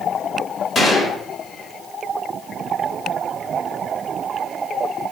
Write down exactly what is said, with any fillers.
(no speech)